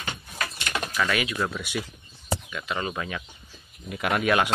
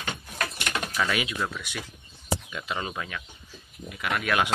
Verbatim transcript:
Kandangnya juga bersih, nggak terlalu banyak. Ini karena dia langsung